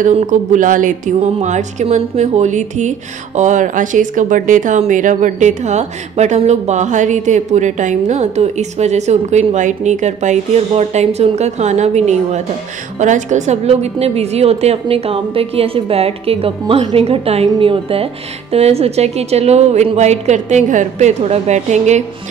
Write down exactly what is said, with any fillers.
उनको बुला लेती हूँ। मार्च के मंथ में होली थी और आशीष का बर्थडे था, मेरा बर्थडे था, बट हम लोग बाहर ही थे पूरे टाइम ना, तो इस वजह से उनको इनवाइट नहीं कर पाई थी और बहुत टाइम से उनका खाना भी नहीं हुआ था। और आजकल सब लोग इतने बिजी होते हैं अपने काम पे कि ऐसे बैठ के गप मारने का टाइम नहीं होता है, तो मैंने सोचा कि चलो इन्वाइट करते हैं घर पे, थोड़ा बैठेंगे।